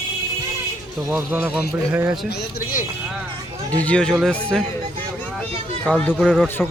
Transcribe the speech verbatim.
তো বক্স বাঁধা কমপ্লিট হয়ে গেছে, ডিজিও চলে এসছে। কাল দুপুরে রোড শো